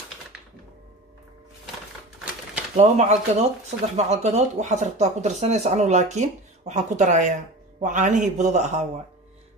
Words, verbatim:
laba macalqadood saddex macalqadood waxaad rabtaa ku darsanaysa anu laakiin waxaan ku darayaa waa caanihii budada ahaa waa